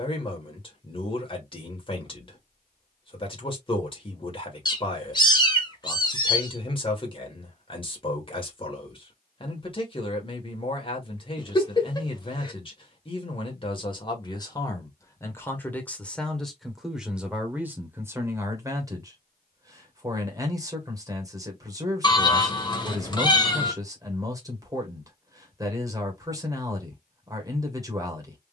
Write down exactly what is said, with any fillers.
very moment Nur ad-Din fainted, so that it was thought he would have expired. But he came to himself again and spoke as follows. And in particular it may be more advantageous than any advantage, even when it does us obvious harm, and contradicts the soundest conclusions of our reason concerning our advantage. For in any circumstances it preserves for us what is most precious and most important, that is, our personality, our individuality.